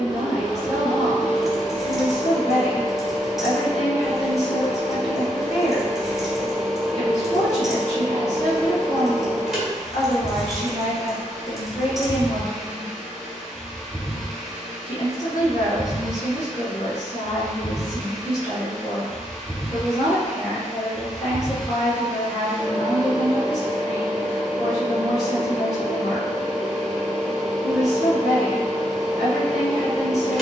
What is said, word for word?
Why so long? It was so late. Everything had been so expectantly prepared. It was fortunate she had so beautiful a maid, otherwise she might have been greatly annoyed. He instantly rose, and as soon as Goodwood saw he was seen he started forward. It was not apparent whether the thanks applied to her having reminded him of his creed, or to the more sentimental remark, "It was so late. Everything had been so